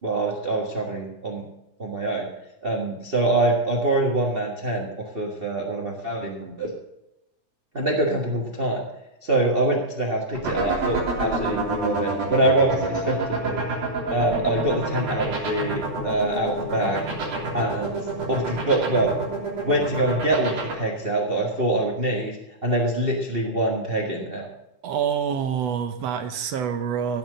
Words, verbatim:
well, I was, I was traveling on on my own. Um, so I, I borrowed a one-man tent off of uh, one of my family members, and they go camping all the time. So I went to the house, picked it up, thought absolutely nothing of it. When I arrived at this festival, um, I got the tent out of the uh, out of the bag, and obviously got well, went to go and get all the pegs out that I thought I would need, and there was literally one peg in there. Oh, that is so rough.